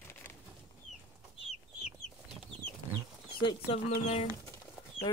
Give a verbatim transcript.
Six of them in there.